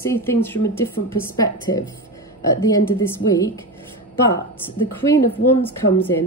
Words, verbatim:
see things from a different perspective at the end of this week. But the Queen of Wands comes in.